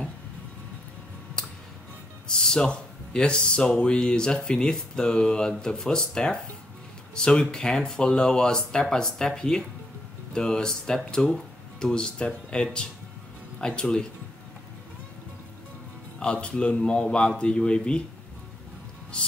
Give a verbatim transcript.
So yes, so we just finished the the first step. So you can follow uh, step by step here, the step two to step eight actually, uh, to learn more about the U A V.